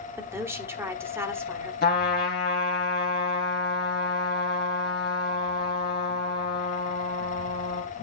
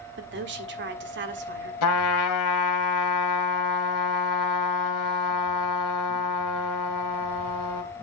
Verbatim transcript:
But though she tried to satisfy her